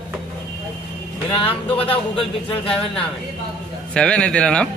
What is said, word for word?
मेरा नाम तो बताओ, गूगल पिक्सल सेवन नाम है। सेवन है तेरा नाम?